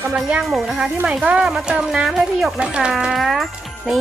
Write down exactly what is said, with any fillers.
กำลังย่างหมูนะคะพี่ใหม่ก็มาเติมน้ำให้พี่หยกนะคะ